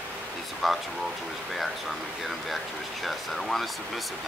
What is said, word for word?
He's about to roll to his back, so I'm going to get him back to his chest. I don't want a submissive